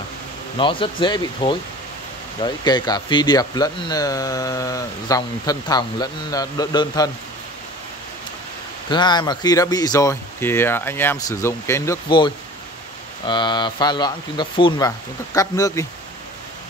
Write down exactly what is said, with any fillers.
nó rất dễ bị thối. Đấy, kể cả phi điệp lẫn uh, dòng thân thòng lẫn uh, đơn thân. Thứ hai mà khi đã bị rồi thì uh, anh em sử dụng cái nước vôi uh, pha loãng, chúng ta phun vào, chúng ta cắt nước đi.